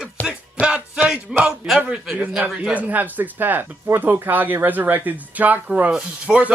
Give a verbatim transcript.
six path sage mode, everything. He doesn't, have, he doesn't have six path. The fourth Hokage resurrected chakra. Fourth